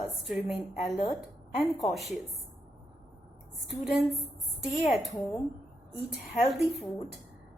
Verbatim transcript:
us to remain alert and cautious. Students, stay at home, eat healthy food,